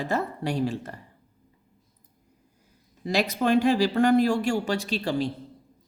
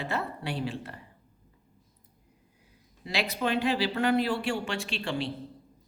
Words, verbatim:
ज़्यादा नहीं मिलता है। नेक्स्ट पॉइंट है विपणन योग्य उपज की कमी।